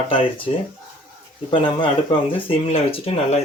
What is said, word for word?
Start ஆயிடுச்சு. இப்போ நம்ம அடுப்பை வந்து சிம்மில் வச்சுட்டு நல்லா